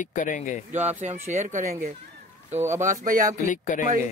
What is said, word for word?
Click करेंगे, जो आपसे हम शेयर करेंगे। तो अब्बास भाई आप क्लिक करेंगे।